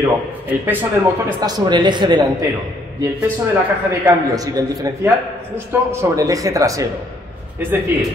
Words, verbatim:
Pero el peso del motor está sobre el eje delantero y el peso de la caja de cambios y del diferencial justo sobre el eje trasero. Es decir,